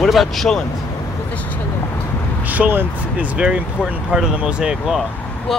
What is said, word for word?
What about cholent? What is cholent? Cholent is a very important part of the Mosaic Law.